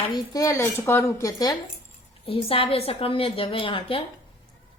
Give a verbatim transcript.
अभी तेल अछि करू के तेल हिसाबे से कमे देबै अहाँ के